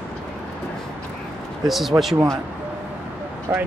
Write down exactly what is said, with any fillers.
This is what you want.